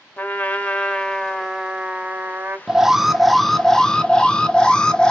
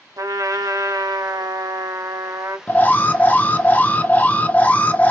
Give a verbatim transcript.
(no speech)